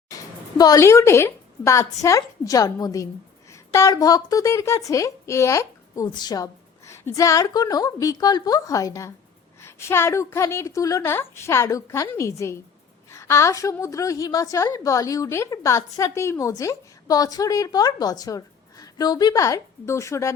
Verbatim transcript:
বলিউডের বাদশার জন্মদিন তার ভক্তদের কাছে এ এক উৎসব, যার কোনো বিকল্প হয় না। শাহরুখ খানের তুলনা শাহরুখ খান নিজেই। আসমুদ্র হিমাচল বলিউডের বাদশাতেই মজে বছরের পর বছর। রবিবার দোসরা